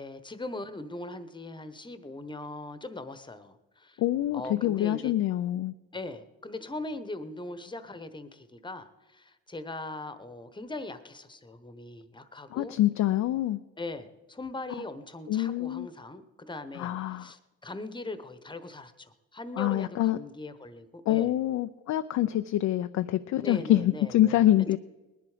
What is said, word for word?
네. 지금은 운동을 한 지 한 십오 년 좀 넘었어요. 오 어 되게 오래 근데 인제 하셨네요. 예. 근데 처음에 인제 운동을 시작하게 된 계기가 제가 어 굉장히 약했었어요, 몸이. 아 약하고 진짜요? 예. 손발이 엄청 차고 오. 항상. 그다음에 아. 감기를 거의 달고 살았죠. 아 한여름에도 약간 감기에 걸리고 예. 어 허약한 체질의 약간 대표적인 네네네 네. 증상인데